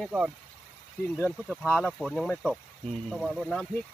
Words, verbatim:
นี่ก่อนสิ้นเดือนพฤษภาแล้วฝนยังไม่ตกต้องมารดน้ำพริก